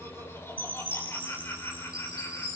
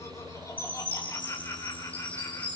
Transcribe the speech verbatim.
(no speech)